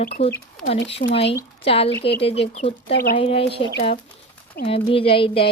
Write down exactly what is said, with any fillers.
খুদ অনেক সময় চাল কেটে যে খুদটা বাইর হয় সেটা ভিজাই দেয়।